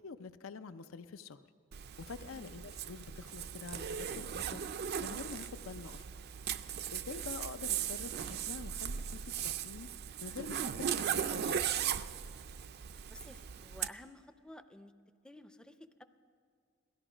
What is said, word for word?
وبنتكلم عن مصاريف الشهر، وفجأة لقينا الفلوس بتخلص كده على حاجات بسيطة من غير ما ناخد بالنا أصلا. ازاي بقى أقدر أتصرف فيها وأخلي فلوسي تكفيني من غير ما أحس؟ بصي، هو أهم خطوة إنك تكتبي مصاريفك قبل